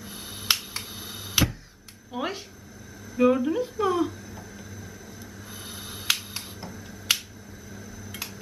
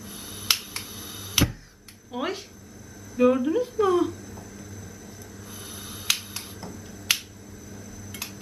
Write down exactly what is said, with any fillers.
Ay, gördünüz mü?